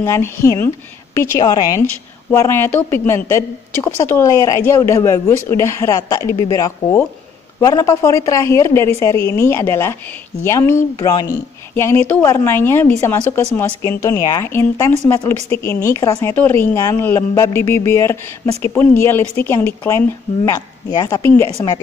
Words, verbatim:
dengan hint peachy orange. Warnanya tuh pigmented, cukup satu layer aja udah bagus, udah rata di bibir aku. Warna favorit terakhir dari seri ini adalah Yummy Brownie. Yang ini tuh warnanya bisa masuk ke semua skin tone ya. Intense matte lipstick ini kerasnya tuh ringan, lembab di bibir, meskipun dia lipstick yang diklaim matte ya, tapi nggak sematte